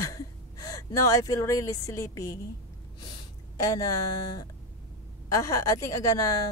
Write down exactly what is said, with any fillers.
Now I feel really sleepy, and uh, I, I think I'm gonna